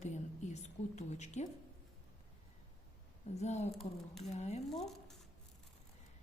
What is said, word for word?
один із куточків, заокругляємо